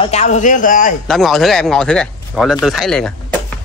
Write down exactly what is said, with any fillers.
Cao một xíu rồi. Lâm ngồi thử em, ngồi thử coi. Ngồi lên tôi thấy liền à.